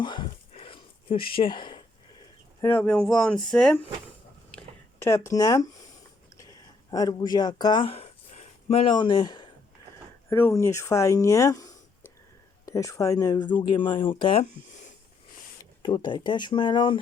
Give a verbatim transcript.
Już się robią wąsy. Czepnę arbuziaka. Melony również fajnie. Też fajne, już długie mają te. Tutaj też melon.